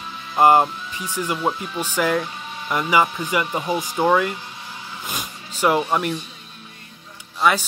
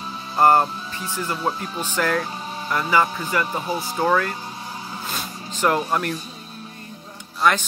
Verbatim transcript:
uh, pieces of what people say and not present the whole story. So, I mean, I